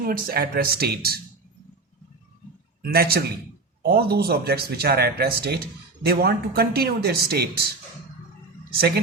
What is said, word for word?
its at rest state, naturally all those objects which are at rest state, they want to continue their state. Second